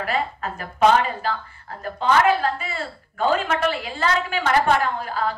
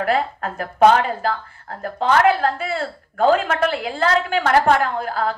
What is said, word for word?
அந்த பாடல் தான். அந்த பாடல் வந்து கௌரி மட்டும் இல்ல எல்லாருக்குமே மனப்பாடம்